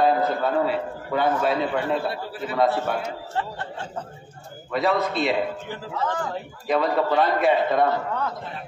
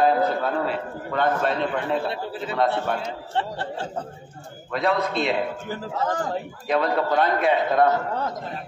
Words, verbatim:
मुसलमानों में कुरान मुबाइने पढ़ने का ये मुनासिब बात है। वजह उसकी है कि अव्वल का कुरान का एहतराम